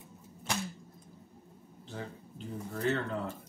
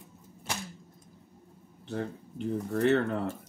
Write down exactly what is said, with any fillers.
Do you agree or not?